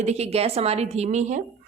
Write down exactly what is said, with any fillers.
देखिए गैस हमारी धीमी है